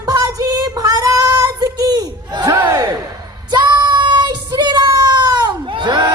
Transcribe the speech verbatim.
संभाजी महाराज की जय, जय श्री राम, जय।